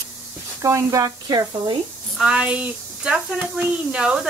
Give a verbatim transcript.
Going back carefully. I definitely know that